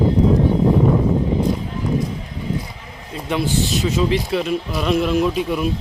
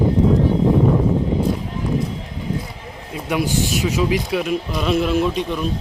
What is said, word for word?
एकदम सुशोभित करून रंगरंगोटी करून